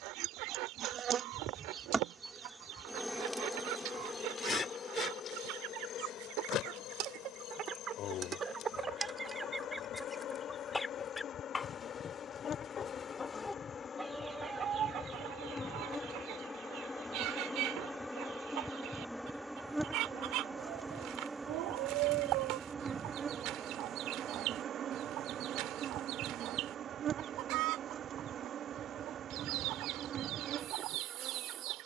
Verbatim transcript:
(no speech)